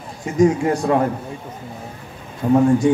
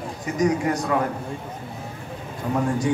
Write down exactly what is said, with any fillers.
సిద్ధి విఘ్నేశ్వర సంబంధించి